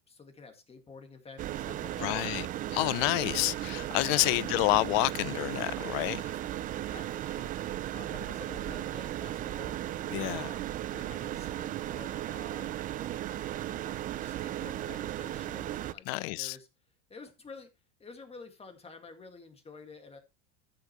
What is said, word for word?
so they could have skateboarding and families out there. Right. Oh, nice. I was gonna say you did a lot of walking during that, right? Oh, yeah, because it was like eight months before we moved in, Yeah. so, um, it was really it was nice. It Nice. was it was really it was a really fun time. I really enjoyed it, and I